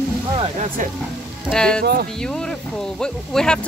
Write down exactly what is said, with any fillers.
All right, that's it. That's beautiful. We, we have to